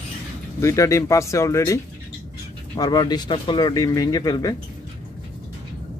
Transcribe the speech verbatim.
দুইটা ডিম পারছে অলরেডি, বারবার ডিস্টার্ব করলে ডিম ভেঙে ফেলবে।